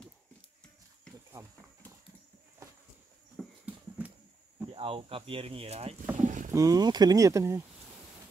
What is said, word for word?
Được thầm. Thì ao cà phê nhiều đấy. Ừ, khơi lớn nhiều tên.